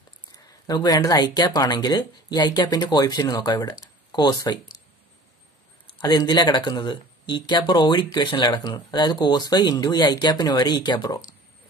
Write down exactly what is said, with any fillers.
നമുക്ക് വേണ്ടത് I cap ആണെങ്കിൽ ഈ ഐ ക്യാപ്പിന്റെ കോഎഫിഷ്യന്റ് നോക്കാം. ഇവിടെ കോസ് ഫൈവ് അതെന്തിലാണ് കിടക്കുന്നത്? ഇ ക്യാപ്പ് റോ ഇക്വേഷനിലാണ് കിടക്കുന്നത്. അതായത് കോസ് ഫൈവ് ഇൻറ്റു ഈ ഐ ക്യാപ്പിന് വരെ ഇ ക്യാപ്പ് റോ.